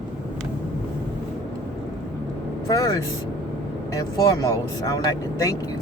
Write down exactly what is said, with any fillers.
First and foremost, I would like to thank you